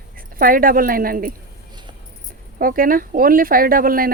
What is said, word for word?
Five double nine అండి. ఓకేనా, only five double nine